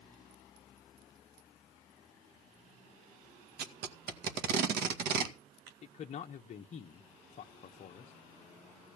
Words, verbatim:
It could not have been he, thought Prochorus.